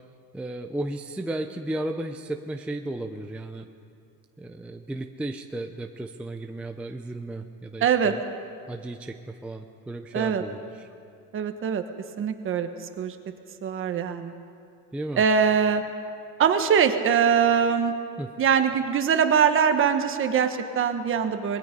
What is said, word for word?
Eee, o hissi belki bir arada hissetme şeyi de olabilir yani. Eee, birlikte, işte, depresyona girme ya da üzülme ya da, işte, Evet. acıyı çekme falan, böyle bir şeyler de Evet. olabilir. Evet, evet, kesinlikle öyle. Psikolojik etkisi var yani. Değil mi? Eee, ama şey, emm, Hıh. yani gü güzel haberler bence şey gerçekten bir anda böyle